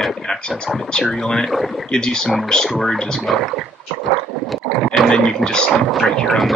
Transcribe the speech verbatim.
have the accents and material in it. Gives you some more storage as well. And then you can just sleep right here on